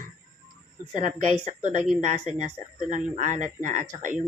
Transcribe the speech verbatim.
Ang sarap guys, sakto lang yung lasa niya, sakto lang yung alat niya at saka yung